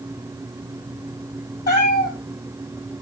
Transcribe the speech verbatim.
(no speech)